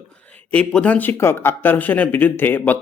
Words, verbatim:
এই প্রধান শিক্ষক আক্তার হোসেনের বিরুদ্ধে